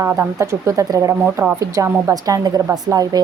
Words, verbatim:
అదంతా చుట్టూతా తిరగడము, ట్రాఫిక్ జాము, బస్ స్టాండ్ దగ్గర బస్సులు ఆగిపోయాయి.